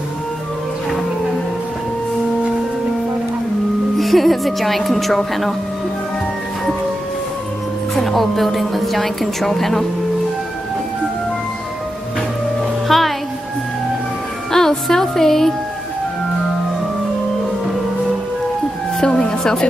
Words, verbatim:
There's a giant control panel. It's an old building with a giant control panel. Hi. Oh, selfie. Filming a selfie.